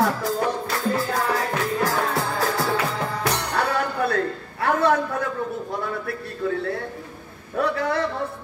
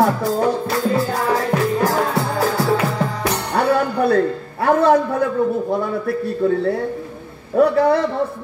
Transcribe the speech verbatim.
আৰু আনফালে আৰু আনফালে প্ৰভু ভোলানাথে কি কৰিলে?